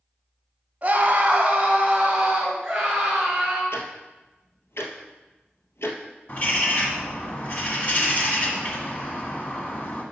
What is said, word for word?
Oh, God!